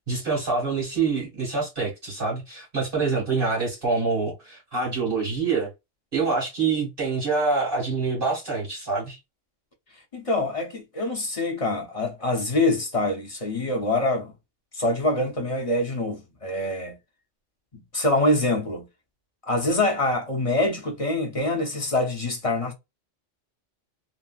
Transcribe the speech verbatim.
dispensável nesse nesse aspecto, sabe. Mas, por exemplo, em áreas como radiologia, eu acho que tende a a diminuir bastante, sabe. Então, é que eu não sei, cara, a às vezes, tá, isso aí agora só divagando também a ideia de novo, eh, sei lá, um exemplo, às vezes a a o médico tem tem a necessidade de estar na